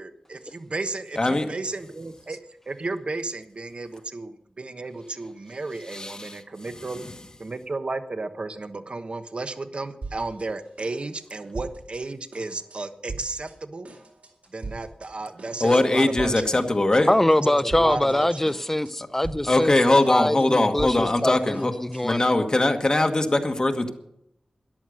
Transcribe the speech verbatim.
if you base it, if I mean, you basing, if you're basing being able to being able to marry a woman and commit your commit your life to that person and become one flesh with them on their age and what age is uh, acceptable, then that uh, that's what age is acceptable, right? I don't know about y'all, but I just sense I just okay. Sense hold on, hold on, hold on. I'm talking. Hold, now, can I can I have this back and forth with?